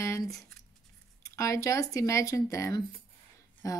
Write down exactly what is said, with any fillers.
and I just imagined them uh,